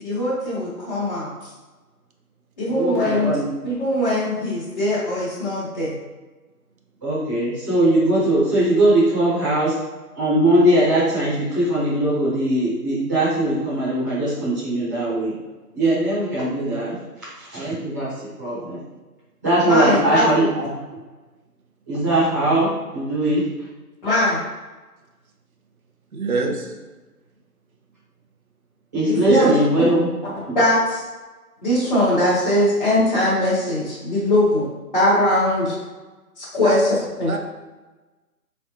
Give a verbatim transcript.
the whole thing will come out. Even when even when he's there or he's not there. Okay, so you go to so if you go to the clubhouse on Monday at that time, if you click on the logo, the, the that thing will come and then we can just continue that way. Yeah, then we can do that. I don't think that's the problem. That's what I'm actually. Is that how you do it? Man. Yes. It's listening well. That this one that says end time message, the logo, around square something.